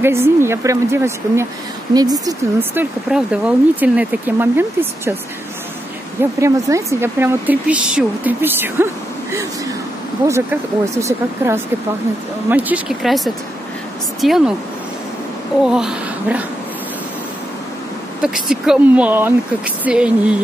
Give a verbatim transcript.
В магазине я прямо, девочки, у меня, у меня действительно настолько, правда, волнительные такие моменты сейчас. Я прямо, знаете, я прямо трепещу, трепещу. Боже, как... Ой, слушай, как краской пахнет. Мальчишки красят стену. О, бля. Токсикоманка Ксения.